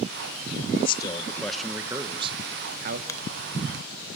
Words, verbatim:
Still, the question recurs. How